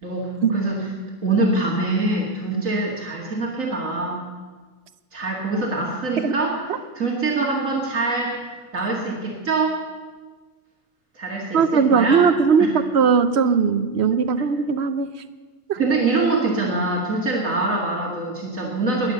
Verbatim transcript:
너 그래서 오늘 밤에 둘째 잘 생각해 봐. 잘 거기서 낳았으니까 둘째도 한번 잘 낳을 수 있겠죠? 잘할 수 있을 그러게 뭐 이런 것도 거야. 하니까 또 좀 용기가 생기긴 하네. 근데 이런 것도 있잖아. 둘째를 낳아라 말아도 진짜 문화적인